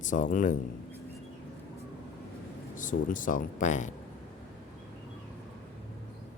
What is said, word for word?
สองหนึ่ง ศูนย์สองแปด